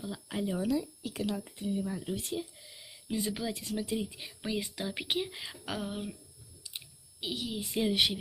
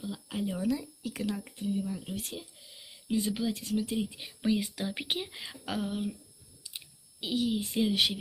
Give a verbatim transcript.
была Алена и канал Катерина Маруси. Не забывайте смотреть мои стопики. И следующий